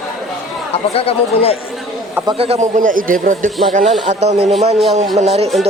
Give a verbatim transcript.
Apakah kamu punya apakah kamu punya ide produk makanan atau minuman yang menarik untuk